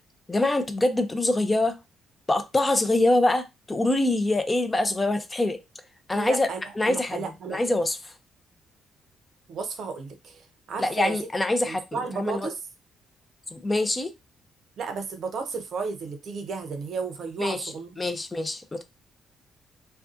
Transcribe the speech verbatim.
يا جماعه انتوا بجد بتقولوا صغيره؟ بقطعها صغيره بقى تقولوا لي هي ايه بقى صغيره هتتحرق؟ انا لا عايزه انا انا عايزه لا حجم، انا لا عايزه وصف. وصفه هقول لك. لا عارفه يعني انا عايزه حجم، صباع فاهمه اللي هو. البطاطس. ماشي. لا بس البطاطس الفرايز اللي بتيجي جاهزه، اللي هي رفيعه ماشي صغنونه. ماشي ماشي.